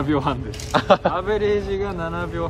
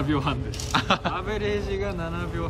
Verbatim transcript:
ななびょうはんです。アベレージがななびょう